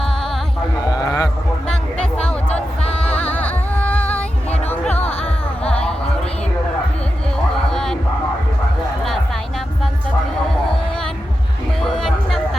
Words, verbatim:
ตั้งแต่เช้าจนสายน้องรออายอยู่ริมเขื่อนลาดสายน้ำสั่นสะเทือนเหมือนน้ำตา